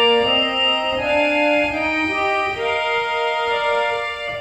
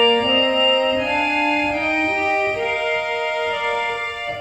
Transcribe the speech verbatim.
(no speech)